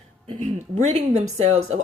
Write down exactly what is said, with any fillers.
ridding themselves of